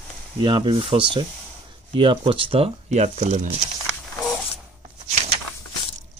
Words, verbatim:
यहाँ पे भी फर्स्ट है, ये आपको अच्छी तरह याद कर लेना है।